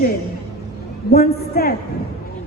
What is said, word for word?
One step